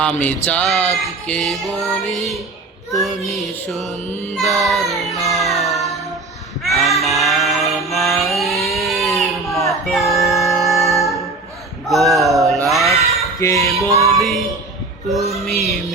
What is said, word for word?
আমি চাঁদকে বলি তুমি সুন্দর নও, আমার মায়ের মতো। গোলাপকে বলি তুমি